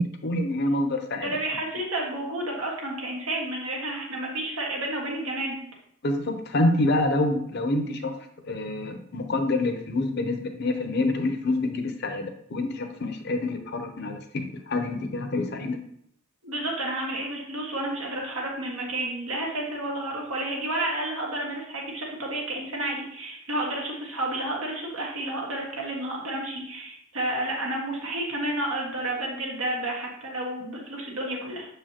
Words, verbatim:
بتقول إن هي مصدر ده سعادة. بيحسسك بوجودك أصلا كإنسان، من غيرها إحنا مفيش فرق بيننا وبين الجماد. بالظبط. فأنت بقى لو لو أنت شخص مقدر للفلوس بنسبة مية في المية بتقولي الفلوس بتجيب السعادة، وأنت شخص مش قادر يتحرك من على السرير، هل أنت كده هتبقي سعيدة؟ بالظبط. أنا هعمل إيه بالفلوس وأنا مش قادرة أتحرك من مكاني؟ لا هسافر ولا هروح ولا هاجي، ولا على الأقل هقدر أمارس حياتي بشكل طبيعي كإنسان عادي. لا هقدر أشوف أصحابي، لا هقدر أشوف أهلي، لا هقدر أتكلم، لا هقدر أمشي. فلا أنا مستحيل كمان أقدر أبدل ده حتى لو بفلوس الدنيا كلها.